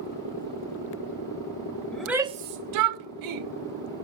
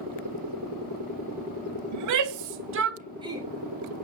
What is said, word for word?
Mister P.